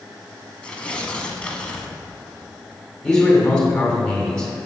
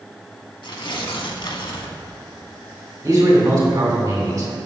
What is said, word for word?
These were the most powerful navies.